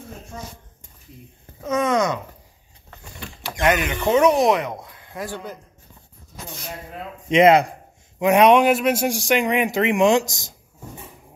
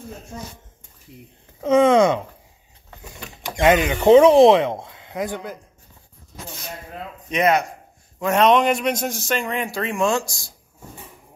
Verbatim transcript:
Oh. Added a quart of oil. Has it been? You gonna back it out? Yeah. Well, how long has it been since this thing ran? Three months?